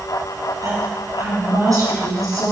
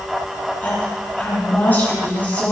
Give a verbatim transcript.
And I must read the